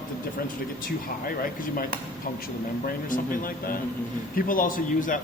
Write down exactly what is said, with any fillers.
the differential to get too high, right? Because you might puncture the membrane or something mm-hmm. like that. Mm-hmm. People also use that